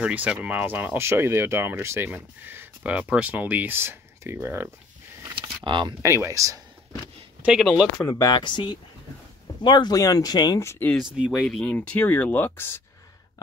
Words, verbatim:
thirty-seven miles on it. I'll show you the odometer statement. Uh, personal lease, three rare. Um, anyways, taking a look from the back seat, largely unchanged is the way the interior looks.